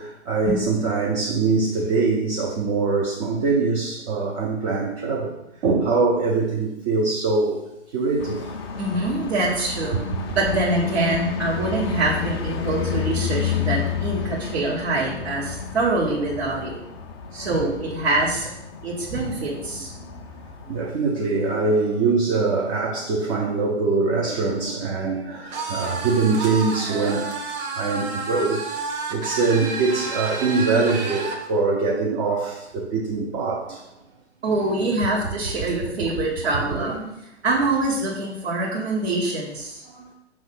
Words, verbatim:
I sometimes miss the days of more spontaneous, uh, unplanned travel. How everything feels so curated. Mm-hmm, that's true. But then again, I wouldn't have been able to research that Inca trail hike as thoroughly without it. So it has its benefits. Definitely, I use uh, apps to find local restaurants and uh, hidden gems when I'm abroad. It's, uh, it's uh, invaluable for getting off the beaten path. Oh, you have to share your favorite traveler. I'm always looking for recommendations.